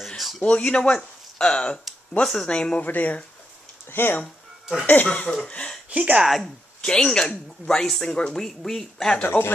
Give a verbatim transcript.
Well, you know what? Uh, what's his name over there? Him. He got a gang of rice and we we have to open